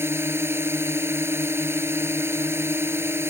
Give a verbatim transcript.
(no speech)